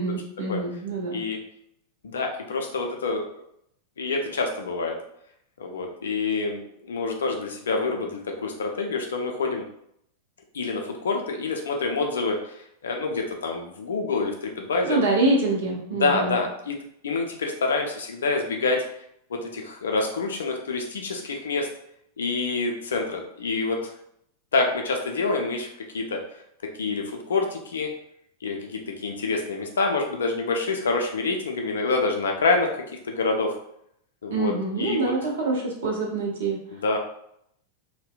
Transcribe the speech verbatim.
ну, Мгм, что такое. мгм. Ну да. И да, и просто вот это и это часто бывает. Вот. И мы уже тоже для себя выработали такую стратегию, что мы ходим или на фудкорты, или смотрим отзывы, э, ну, где-то там в Google или в Ну TripAdvisor. да, рейтинги. Да, Мгм. да. И, т- и мы теперь стараемся всегда избегать вот этих раскрученных туристических мест и центра. И вот так мы часто делаем, мы ищем какие-то такие или фудкортики, или какие-то такие интересные места, может быть, даже небольшие, с хорошими рейтингами, иногда даже на окраинах каких-то городов. Вот. Мгм. Ну И да, это вот, хороший способ найти. да,